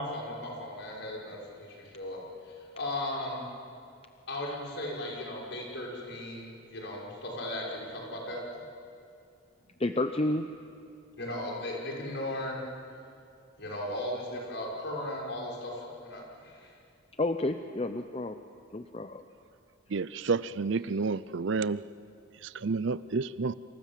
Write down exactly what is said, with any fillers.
off my phone, man. I had a notification show up. Um, I was just saying, like, you know, day thirteen, you know, stuff like that. Can you talk about that? Day thirteen? You know, they, Nicanor, you know, all this different uh, Purim, all this stuff. You know. Oh, okay. Yeah, no problem. No problem. Yeah, destruction of Nicanor and Purim is coming up this month.